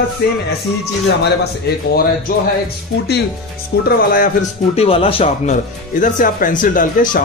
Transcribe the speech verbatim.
Same ऐसी ही चीज हमारे पास एक और है जो है एक स्कूटी स्कूटर वाला या फिर स्कूटी वाला शार्पनर। इधर से आप पेंसिल डाल के